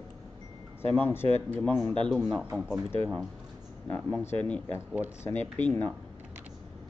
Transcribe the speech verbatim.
ใส่มองเชิดอยู่มองด้านลุ่มเนาะของคอมพิวเตอร์เฮาเนาะมองเชิดนี่ก็กด snapping เนาะ